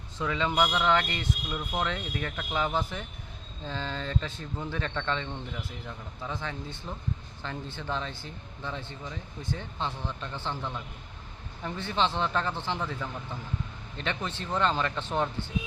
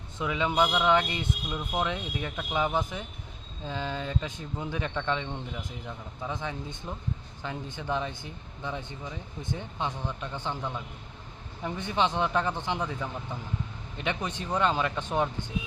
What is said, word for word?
সরিলাম বাজারের আগে স্কুলের পরে এদিকে একটা ক্লাব আছে, একটা শিব মন্দির, একটা কালী মন্দির আছে এই জায়গাটা। তারা সাইন দিছিল, সাইন দিছে, দাঁড়াইছি দাঁড়াইছি পরে কইছে পাঁচ হাজার টাকা চাঁদা লাগবে। আমি কইছি পাঁচ হাজার টাকা তো চাঁদা দিতাম পারতাম না, এটা কইছি পরে আমার একটা চর দিছে।